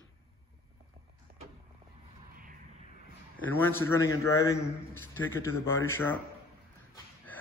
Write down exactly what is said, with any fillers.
And once it's running and driving, take it to the body shop.